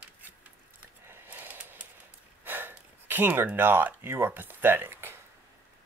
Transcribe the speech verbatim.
King or not, you are pathetic.